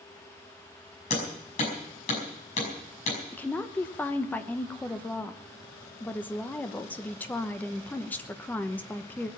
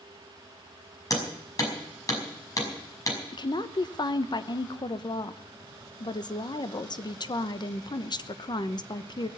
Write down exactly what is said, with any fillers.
He cannot be fined by any court of law, but is liable to be tried and punished for crimes by peers.